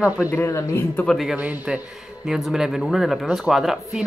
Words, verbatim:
Ma poi di allenamento praticamente nella Zoom Eleven uno nella prima squadra fino